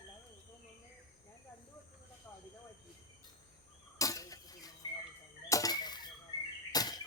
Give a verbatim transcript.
(no speech)